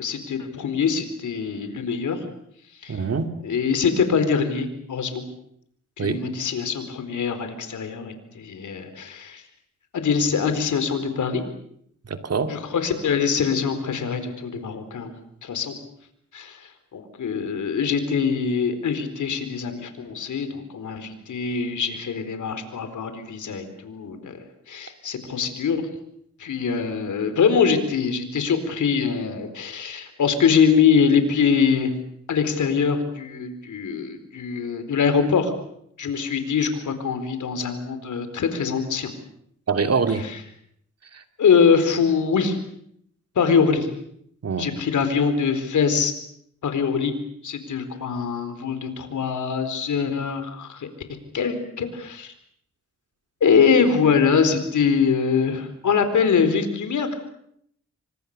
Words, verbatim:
C'était le premier, c'était le meilleur. Mmh. Et c'était pas le dernier, heureusement. Oui. Ma destination première à l'extérieur était à destination de Paris. D'accord. Je crois que c'était la destination préférée de tous les Marocains, de toute façon. Donc, euh, j'ai été invité chez des amis français, donc on m'a invité, j'ai fait les démarches pour avoir du visa et tout, le, ces procédures. Puis, euh, vraiment, j'étais, j'étais surpris euh, lorsque j'ai mis les pieds à l'extérieur du, du, du, de l'aéroport. Je me suis dit, je crois qu'on vit dans un monde très très ancien. Paris-Orly. Euh, fou, oui, Paris-Orly. Mmh. J'ai pris l'avion de Fès, Paris-Orly. C'était, je crois, un vol de trois heures et quelques. Et voilà, c'était... Euh, on l'appelle Ville de Lumière.